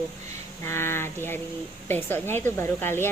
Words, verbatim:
Nah, di hari besoknya itu baru kalian